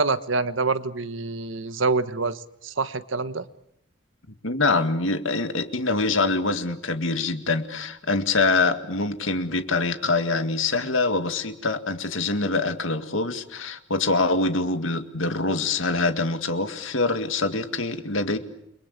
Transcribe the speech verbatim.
غلط يعني، ده برضو بيزود الوزن، صح الكلام ده؟ نعم، ي- إنه يجعل الوزن كبير جدا. أنت ممكن بطريقة يعني سهلة وبسيطة أن تتجنب أكل الخبز وتعوضه بال- بالرز. هل هذا متوفر صديقي لديك؟